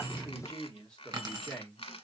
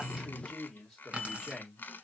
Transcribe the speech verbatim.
between Julius W. James